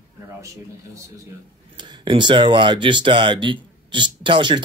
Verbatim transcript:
whenever I was shooting. It was, it was good. And so uh, just uh, just tell us your